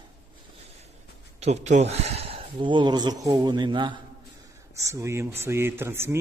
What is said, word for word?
Тобто Ловол розрахований на своїм, своєї трансмісії.